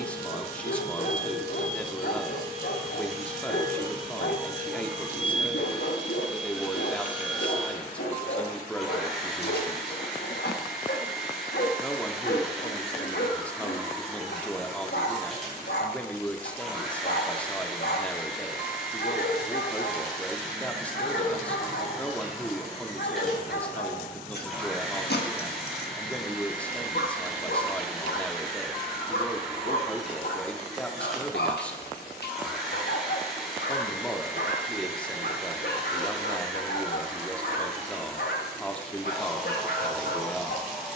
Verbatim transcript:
He smiled, she smiled too, but never alone. When he spoke, she replied, and she ate what he served her. But they were about there in silence, which was only broken at his entrance. No one knew that Tommy stayed in his home and could not enjoy a hearty dinner, and when we were extended side by side in our narrow bed, he was, all hope of grace, about disturbing us. No one who, upon return to his home, could not enjoy a hearty dinner, and when we were extended side by side in our narrow bed, he was, all hope of grace, without disturbing us. On the morrow, a clear December day, a young man and a woman who rested on his arm passed through the garden of the Palais Royal.